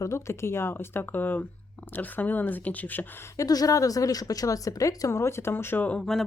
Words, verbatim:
продукт, який я ось так рекламила, не закінчивши. Я дуже рада взагалі, що почалася цей проєкт в цьому році, тому що в мене